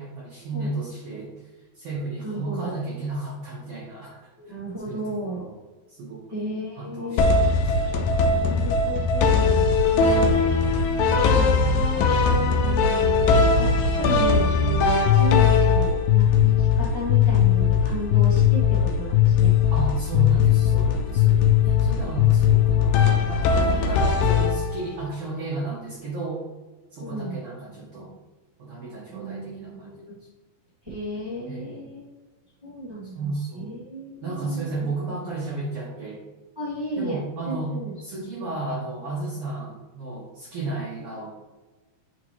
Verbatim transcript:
やっぱり信念として政府になるほど。歯向かわなきゃいけなかったみたいな、なるほそういうところど。をすごえく感動しー、ましたね。なるほど。アクションのその人物のなんか生き方みたいなのに感動してってことなんですね。ああ、そうなんです、そうなんです。それはなんかすごくなんか、なんかちょっとスッキリアクション映画なんですけど、そこだけうん。なんかちょっとお涙う頂戴的なん。感じなんです。へえ、え、そうなんだ。そうへそう。なんかすみません、僕ばっかり喋っちゃって。あ、いえでも、いえ、あの、全然です。次は、あの、あずさんの好きな映画を